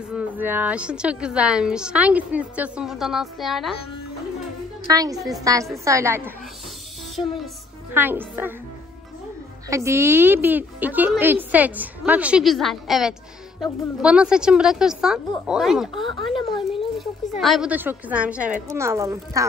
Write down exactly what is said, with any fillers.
Ya şu çok güzelmiş. Hangisini istiyorsun buradan Aslı Yaren? Hangisini istersin? Söyle hadi. Şunu istiyorum. Hangisi? Hadi bir, iki, üç seç. Bak şu güzel. Evet. Yok, bunu, bunu. Bana saçımı bırakırsan bu, olur mu? Aa, anne maymunları çok güzel. Ay bu da çok güzelmiş. Evet bunu alalım. Tamam.